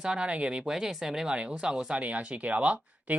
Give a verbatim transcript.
စားထားနိုင်ခဲ့ပြီးပွဲချိန်ဆယ်မိနစ်မှာတင်ဥဆောင်ကိုစတင်ရရှိခဲ့တာပါဒီ